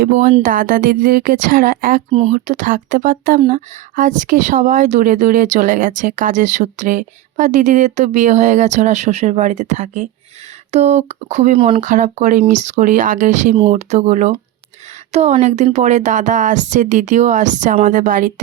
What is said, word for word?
বোন দাদা দিদিদেরকে ছাড়া এক মুহূর্ত থাকতে পারতাম না। আজকে সবাই দূরে দূরে চলে গেছে কাজের সূত্রে, বা দিদিদের তো বিয়ে হয়ে গেছে, ওরা শ্বশুর বাড়িতে থাকে। তো খুবই মন খারাপ করে মিস করি আগের সেই মুহূর্তগুলো। তো অনেক দিন পরে দাদা আসছে, দিদিও আসছে আমাদের বাড়িতে।